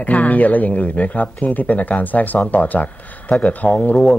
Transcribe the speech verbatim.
มีมีอะไรอย่างอื่นไหมครับที่ที่เป็นอาการแทรกซ้อนต่อจากถ้าเกิดท้องร่วง